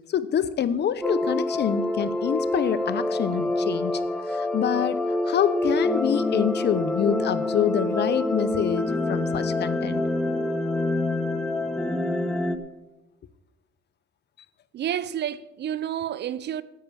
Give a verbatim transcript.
So, this emotional connection can inspire action and change. But how can we ensure youth absorb the right message from such content? Yes, like you know, ensure